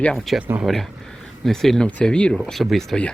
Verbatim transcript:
Я, чесно говоря, не сильно в це вірю, особисто я.